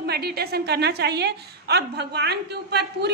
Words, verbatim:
meditation करना चाहिए और भगवान के ऊपर पूरी